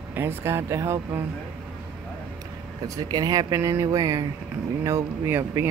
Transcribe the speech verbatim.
Ask God to help them, because it can happen anywhere. We know we are being